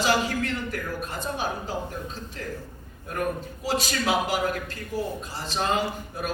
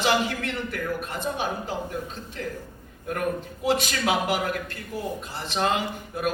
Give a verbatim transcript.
가장 힘있는 때요, 가장 아름다운 때요, 그때예요. 여러분, 꽃이 만발하게 피고 가장 여러분